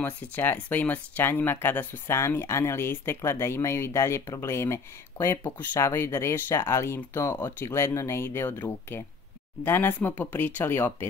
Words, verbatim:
osjeća, svojim osjećanjima kada su sami, Anel je istekla da imaju i dalje probleme, koje pokušavaju da reše, ali im to očigledno ne ide od ruke. Danas smo popričali opet.